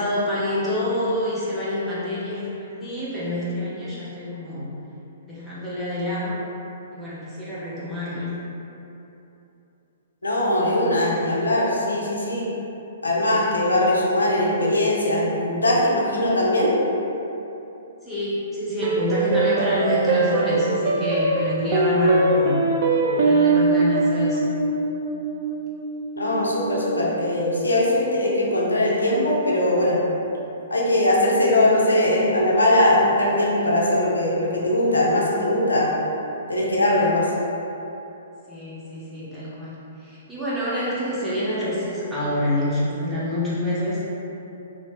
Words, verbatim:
pagué todo, hice varias materias y rendí, pero este año ya estoy como dejándolo de lado y bueno, quisiera retomarlo. No, de una, ni hablar, sí, sí, sí. Además te va a resumar en experiencia, en puntaje, imagino también. Sí, sí, sí, en puntaje también para los de TOEFL, así que me vendría bárbaro como ponerle más ganas a eso. No, súper, súper. Eh, sí, a veces, viste, hay que encontrar el tiempo, pero bueno, hay que hacérselo, no sé, a la mala, buscar tiempo para hacer lo que, lo que te gusta. Además, si te gusta, tenés que darle nomás. Sí, sí, sí, tal cual. Y bueno, ahora viste que se viene el receso, ahora digo yo, faltan muchos meses,